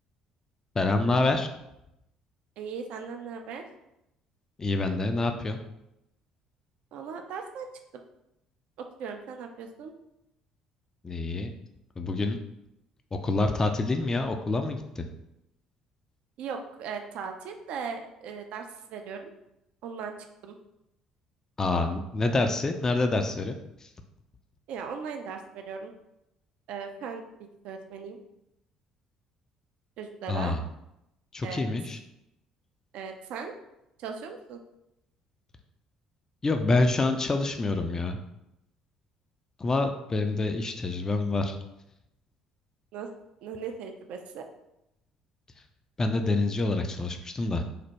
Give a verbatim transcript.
Selam, ne haber? İyi, senden ne haber? İyi ben de. Ne yapıyorsun? Valla dersten çıktım. Oturuyorum. Sen ne yapıyorsun? İyi. Bugün okullar tatil değil mi ya? Okula mı gittin? Yok, e, tatil de e, ders veriyorum. Ondan çıktım. Aa, ne dersi? Nerede ders veriyor? Ya online ders veriyorum. E, fen bilgisi öğretmeniyim Aa, çocuklara. çok Evet. iyiymiş. Evet, sen çalışıyor musun? Yok ben şu an çalışmıyorum ya. Ama benim de iş tecrübem var. Nasıl, ne, ne tecrübesi? Ben de denizci olarak çalışmıştım da.